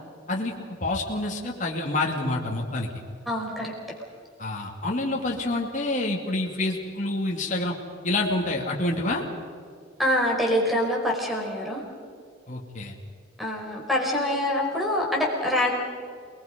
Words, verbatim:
అది నీకు పాజిటివ్‌నెస్‌గా తగి మారిందమాట మొత్తానికి. అవును. కరెక్ట్. ఆ! ఆన్‌లైన్‌లో పరిచయం అంటే ఇప్పుడు ఈ ఫేస్‌బుక్‌లు, ఇన్‌స్టాగ్రామ్ ఇలాంటివుంటాయి అటువంటివా? ఆ! టెలిగ్రామ్‌లో పరిచయమయ్యారు. ఓకే. ఆ! పరిచయమయ్యేటప్పుడు అంటే ర్యాన్